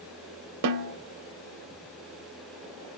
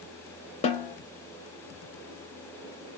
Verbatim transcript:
(no speech)